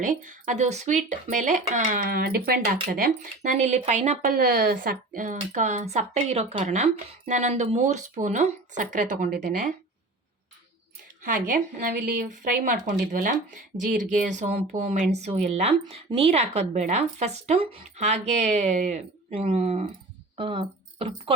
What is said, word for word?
ಅದು ಸ್ವೀಟ್ ಮೇಲೆ ಡಿಪೆಂಡ್ ಆಗ್ತದೆ. ನಾನಿಲ್ಲಿ ಪೈನಾಪಲ್ ಸಕ್ ಕ ಸಪ್ಪೆ ಇರೋ ಕಾರಣ ನಾನೊಂದು ಮೂರು ಸ್ಪೂನು ಸಕ್ಕರೆ ತೊಗೊಂಡಿದ್ದೇನೆ. ಹಾಗೆ ನಾವಿಲ್ಲಿ ಫ್ರೈ ಮಾಡ್ಕೊಂಡಿದ್ವಲ್ಲ ಜೀರಿಗೆ, ಸೋಂಪು, ಮೆಣಸು ಎಲ್ಲ, ನೀರು ಹಾಕೋದು ಬೇಡ, ಫಸ್ಟು ಹಾಗೆ ರುಬ್ಕೊ